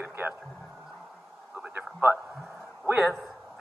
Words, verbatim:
Caster. A little bit different, but with